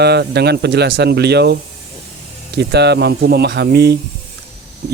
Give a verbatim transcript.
Dengan penjelasan beliau, kita mampu memahami